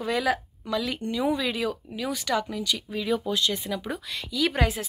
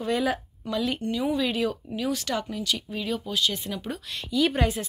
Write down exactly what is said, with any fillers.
ఒకవేళ మళ్ళీ new video new stock నుంచి వీడియో పోస్ట్ చేసినప్పుడు ఈ ప్రైసెస్